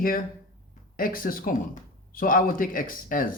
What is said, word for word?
Here x is common, so I will take x as